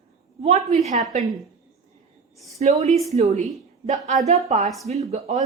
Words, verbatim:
what will happen? Slowly, slowly, the other parts will also